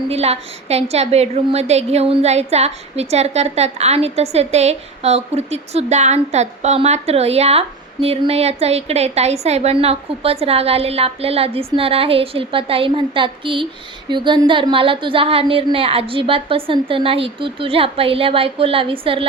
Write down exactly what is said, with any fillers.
दिला त्यांच्या बेडरूममध्ये घेऊन जायचा विचार करतात आणि तसे ते कृतीतसुद्धा आणतात. प मात्र या निर्णयाचा इकडे ताईसाहेबांना खूपच राग आलेला आपल्याला दिसणार आहे. शिल्पाताई म्हणतात की युगंधर, मला तुझा हा निर्णय अजिबात पसंत नाही. तू तुझ्या पहिल्या बायकोला विसरला